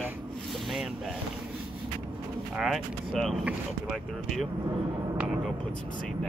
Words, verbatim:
the man bag. Alright, so hope you like the review. I'm gonna go put some seed down.